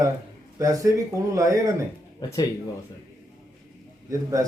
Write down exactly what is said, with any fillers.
ਪੈਸੇ ਵੀ ਕੋਲੋਂ ਲਾਏ ਇਹਨਾਂ ਨੇ। ਅੱਛਾ ਜੀ, ਬਹੁਤ ਸਰ। ਜਦ ਪੈਸੇ